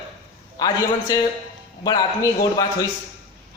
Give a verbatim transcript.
आज ये मन से बड़ आदमी गोट बात होइस